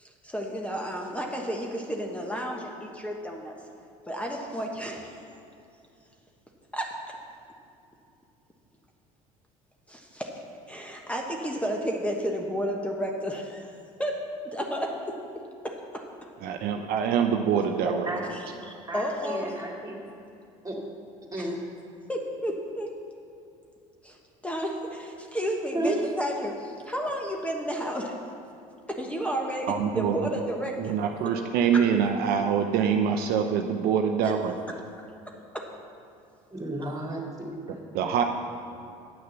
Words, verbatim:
So, you know, um, like I said, you could sit in the lounge and eat your donuts. But I just want you... I think he's going to take that to the board of directors. I am, I am the board of directors. Oh, mm-mm. Don, excuse me, Mister Patrick, how long you been in the house? You already um, the board of directors. When I first came in, I, I ordained myself as the board of directors. The hot,